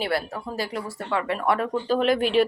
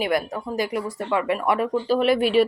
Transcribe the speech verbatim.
নেবেন, তখন দেখলে বুঝতে পারবেন। অর্ডার করতে হলে ভিডিও